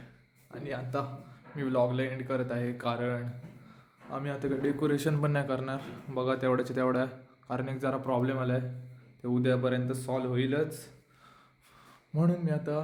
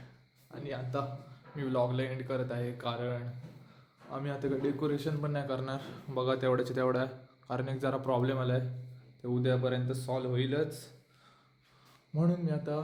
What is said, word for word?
आणि आता मी व्लॉगला एंड करत आहे, कारण आम्ही आता काही डेकोरेशन पण नाही करणार. बघा तेवढ्याच्या तेवढ्या, कारण एक जरा प्रॉब्लेम आला आहे, ते उद्यापर्यंत सॉल्व होईलच. म्हणून मी आता